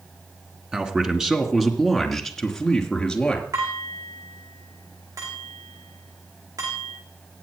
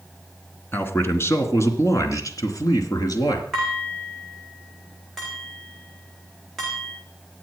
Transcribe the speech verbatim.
Alfred himself was obliged to flee for his life.